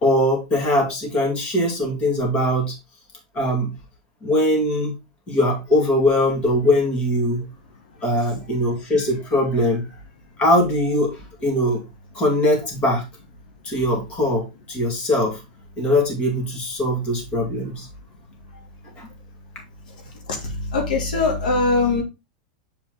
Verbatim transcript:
or perhaps you can share some things about um, when you are overwhelmed or when you uh, you know face a problem. How do you you know connect back to your core, to yourself, in order to be able to solve those problems? Okay, so um